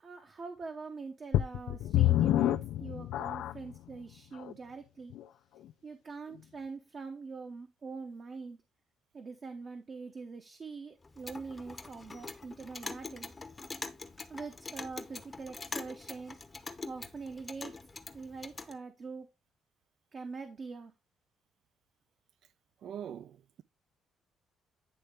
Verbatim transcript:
Uh, however, mental uh, strain demands your confronts the issue directly. You can't run from your own mind. A disadvantage is the sheer loneliness of the internal battle, which uh, physical exertion often elevates elevates uh, through camaraderie. Oh,